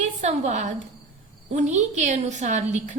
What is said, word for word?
ये संवाद उन्हीं के अनुसार लिखना